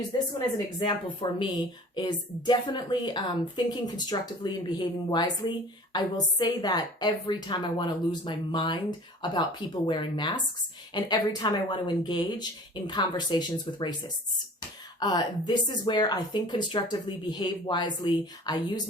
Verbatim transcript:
use this one as an example for me is definitely um, thinking constructively and behaving wisely. I will say that every time I want to lose my mind about people wearing masks and every time I want to engage in conversations with racists. Uh, this is where I think constructively, behave wisely. I use